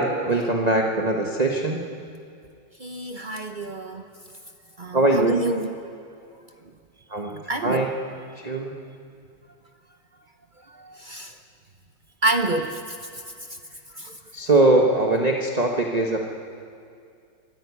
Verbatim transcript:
Welcome back to another session. Hey, hi there. How Um, are how are you? you? I'm I'm good. fine. Too. I'm good. So our next topic is